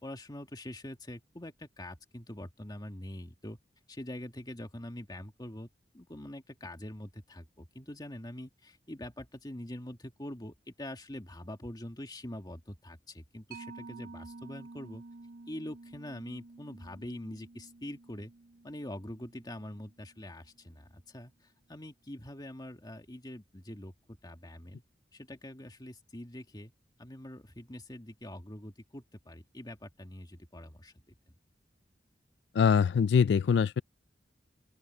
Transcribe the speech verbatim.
পড়াশোনাও তো শেষ হয়েছে। খুব একটা কাজ কিন্তু বর্তমানে আমার নেই। তো সে জায়গা থেকে যখন আমি ব্যায়াম করব, কোন মানে একটা কাজের মধ্যে থাকবো। কিন্তু জানেন আমি এই ব্যাপারটা যে নিজের মধ্যে করব, এটা আসলে ভাবা পর্যন্তই সীমাবদ্ধ থাকছে। কিন্তু সেটাকে যে বাস্তবায়ন করব, এই লক্ষ্যে না আমি কোনোভাবেই নিজেকে স্থির করে মানে এই অগ্রগতিটা আমার মধ্যে আসলে আসছে না। আচ্ছা, আমি কিভাবে আমার আ এই যে, যে লক্ষ্যটা ব্যায়ামের, সেটাকে আগে আসলে স্থির রেখে আমি আমার ফিটনেসের দিকে অগ্রগতি করতে পারি? এই ব্যাপারটা নিয়ে যদি পরামর্শ দিতেন। আহ জি দেখুন আসলে